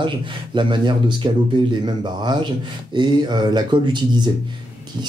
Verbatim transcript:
la manière de scaloper les mêmes barrages et euh, la colle utilisée.